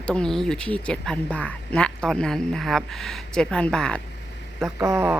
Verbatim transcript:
ตรงนี้อยู่ที่ เจ็ดพัน บาทณนะตอนนั้นนะครับ เจ็ดพัน บาทแล้วก็